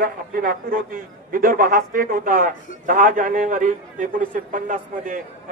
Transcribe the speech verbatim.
आपली नागपूर होती, विदर्भ हा स्टेट होता. दहा जानेवारी एकोणीसशे पन्नास मध्ये